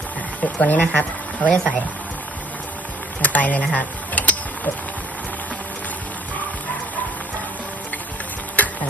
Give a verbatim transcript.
ตัวนี้นะครับเราก็จะใส่ลงไปเลยนะครับ